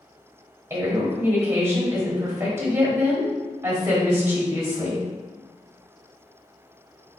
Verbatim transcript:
Aerial communication isn't perfected yet then? I said mischievously.